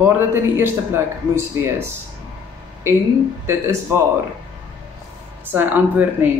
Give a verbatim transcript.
waar dit in die eerste plek moes wees. En dit is waar. Sy antwoord nie.